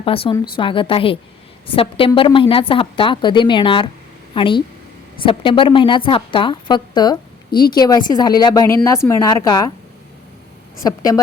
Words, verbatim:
पासून स्वागत आहे। सप्टेंबर महिन्याचा हप्ता कधी मिळणार आणि सप्टेंबर महिन्याचा हप्ता फक्त ई के वाय सी झालेल्या बहिणींनाच मिळणार का? सप्टेंबर